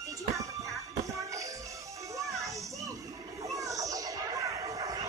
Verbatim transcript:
Did you have the package on it? Yeah, I did.